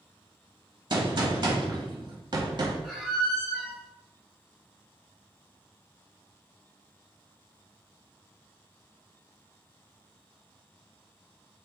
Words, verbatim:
(no speech)